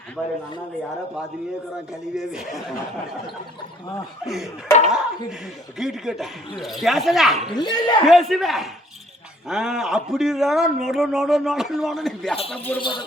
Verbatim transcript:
பாரு அண்ணா யாரோ பார்த்துட்டே இருக்கிறான் கழிவே கீட்டு கேட்டா பேசல பேசுவேன் அப்படி இருந்தாலும் நொட நொட நொட நொட நீ பேச போடுறது